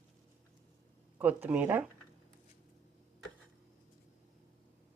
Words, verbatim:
కొత్తిమీర,